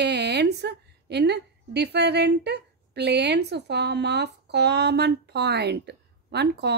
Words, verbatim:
planes in different planes form of common point. One common